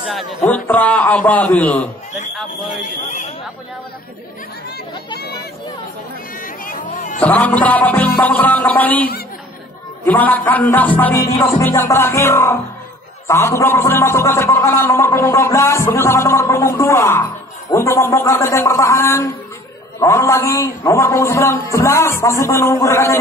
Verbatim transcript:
Putra Ababil. Sekarang Putra Ababil membangun serangan kembali, di mana kandas tadi di dosmin yang terakhir. Satu dua personil masuk ke sektor kanan nomor punggung dua belas begitu sama nomor punggung dua untuk membongkar benteng pertahanan. Lalu lagi nomor punggung sembilan belas masih menunggu rekannya.